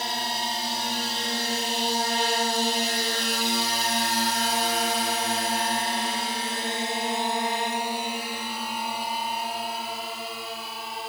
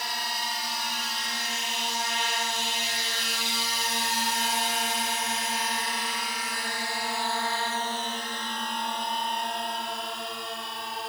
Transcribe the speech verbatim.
(no speech)